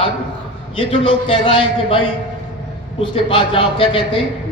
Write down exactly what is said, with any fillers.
ये जो लोग कह रहे हैं कि भाई उसके पास जाओ, क्या कहते हैं?